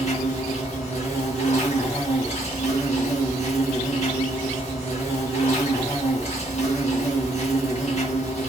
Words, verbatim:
(no speech)